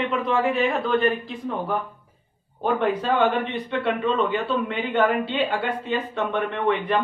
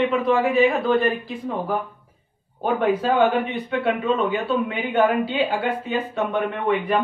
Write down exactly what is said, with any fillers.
Paper तो आगे जाएगा, दो हजार इक्कीस में होगा। और भाई साहब अगर जो इस पे कंट्रोल हो गया तो मेरी गारंटी है अगस्त या सितंबर में वो एग्जाम